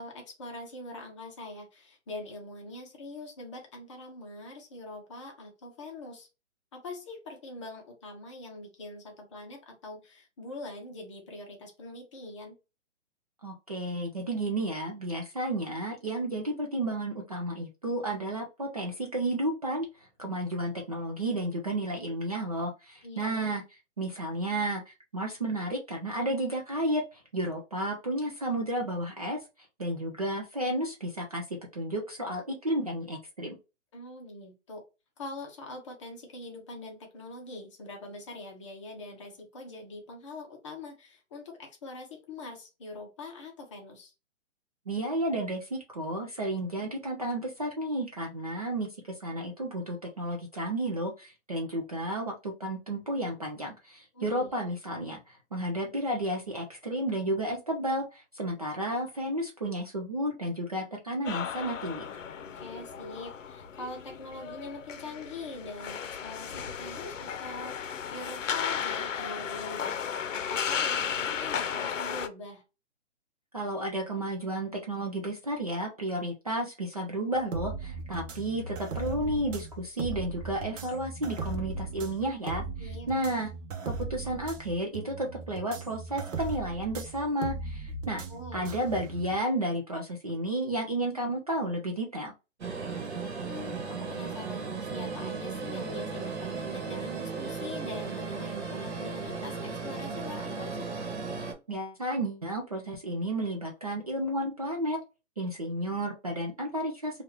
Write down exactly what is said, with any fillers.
eksplorasi luar angkasa ya, dan ilmuwannya serius debat antara Mars, Europa, atau Venus. Apa sih pertimbangan utama yang bikin satu planet atau bulan jadi prioritas penelitian? Oke, jadi gini ya, biasanya yang jadi pertimbangan utama itu adalah potensi kehidupan, kemajuan teknologi, dan juga nilai ilmiah loh. Iya. Nah, misalnya Mars menarik karena ada jejak air, Europa punya samudra bawah es, dan juga Venus bisa kasih petunjuk soal iklim yang ekstrim. Oh gitu. Kalau soal potensi kehidupan dan teknologi, seberapa besar ya biaya dan resiko jadi penghalang utama untuk eksplorasi ke Mars, Europa, atau Venus? Biaya dan resiko sering jadi tantangan besar nih karena misi ke sana itu butuh teknologi canggih loh dan juga waktu pan- tempuh yang panjang. Oh Europa iya. misalnya menghadapi radiasi ekstrim dan juga es tebal, sementara Venus punya suhu dan juga tekanan yang sangat tinggi. Oke, sip. Kalau teknologinya makin canggih dan eksplorasi ke Venus atau Europa jadi prioritas, apakah prioritasnya juga langsung berubah? Kalau ada kemajuan teknologi besar ya, prioritas bisa berubah loh. Tapi tetap perlu nih diskusi dan juga evaluasi di komunitas ilmiah ya. Sip. Nah, keputusan akhir itu tetap lewat proses penilaian bersama. Nah, Oh ada alah. bagian dari proses ini yang ingin kamu tahu lebih detail. Hmm, aku penasaran nih, siapa aja sih yang biasanya terlibat dalam diskusi dan penilaian probabilitas eksplorasi luar angkasa? Biasanya proses ini melibatkan ilmuwan planet, insinyur, badan antariksa